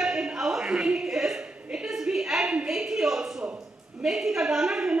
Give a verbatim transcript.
In our clinic is, it is we add methi also. Methi ka dana hai